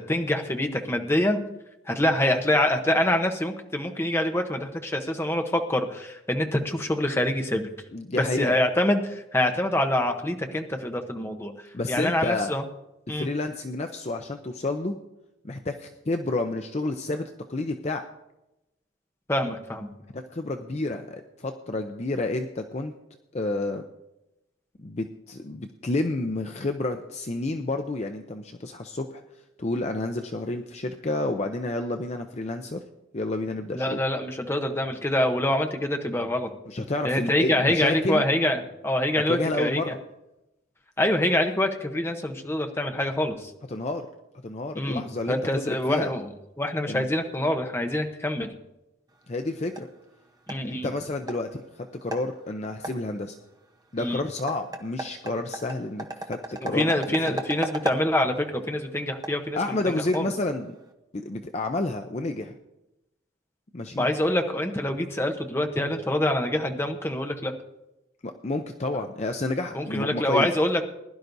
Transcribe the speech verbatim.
تنجح في بيتك ماديا، هتلاقي هتلاقي هتلاقي انا عن نفسي ممكن ممكن يجي عليك وقت ما تحتاجش اساسا ولا تفكر ان انت تشوف شغل خارجي سابق، بس حقيقة. هيعتمد هيعتمد على عقليتك انت في اداره الموضوع. بس يعني انا عن نفسي الفريلانسنج نفسه عشان توصل له محتاج خبره من الشغل الثابت التقليدي بتاعك. فاهمك فاهمك محتاج خبره كبيره، فتره كبيره انت كنت آه بت بتلم خبره سنين برضو. يعني انت مش هتصحى الصبح تقول انا هنزل شهرين في شركه وبعدين يلا بينا انا فريلانسر يلا بينا نبدا لا شغل. لا لا مش هتقدر تعمل كده، ولو عملت كده تبقى غلط. مش هتعرف يعني انت هيجي هيجي عليك وقت هيجي اه هيجي عليك وقت هيجي ايوه هيجي عليك وقت كفريلانسر مش هتقدر تعمل حاجه خالص، هتنهار هتنهار اللحظه اللي انت واحنا, واحنا مش عايزينك تنهار، احنا عايزينك تكمل. هي دي الفكره. انت مثلا دلوقتي خدت قرار ان هسيب الهندسه، ده قرار صعب مش قرار سهل انك خدت قرار. في ناس في ناس في ناس بتعملها على فكره، وفي ناس بتنجح فيها وفي ناس احمد ابو زيد مثلا عملها ونجح ماشي. وعايز اقول لك انت لو جيت سالته دلوقتي هل انت راضي على نجاحك ده ممكن يقول لك لا. ممكن طبعا يعني اصل نجاح ممكن يقول لك لا. وعايز اقول لك